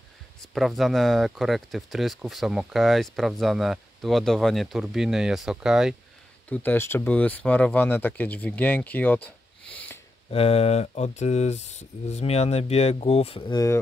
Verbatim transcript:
Sprawdzane korekty wtrysków są ok, sprawdzane doładowanie turbiny jest ok. Tutaj jeszcze były smarowane takie dźwigienki od, od zmiany biegów.